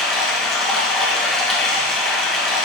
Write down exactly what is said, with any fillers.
(no speech)